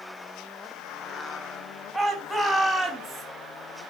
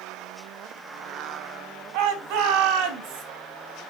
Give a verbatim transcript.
Advance!